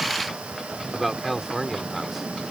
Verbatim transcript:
about California house.